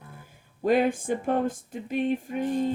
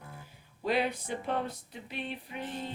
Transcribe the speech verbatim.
We're supposed to be free.